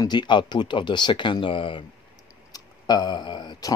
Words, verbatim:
the output of the second uh, uh,